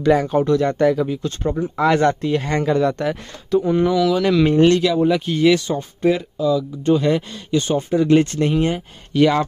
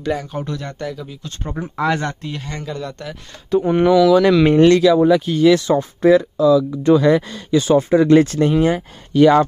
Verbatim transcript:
Blank out हो जाता है, कभी कुछ प्रॉब्लम आ जाती है, हैंग कर जाता है। तो उन लोगों ने मेनली क्या बोला कि ये सॉफ्टवेयर जो है ये सॉफ्टवेयर ग्लिच नहीं है, ये आप